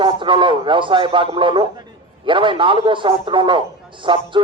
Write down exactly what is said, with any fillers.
సంవత్సరంలో వ్యవసాయ భాగంలోను, ఇరవై నాలుగో సంవత్సరంలో సబ్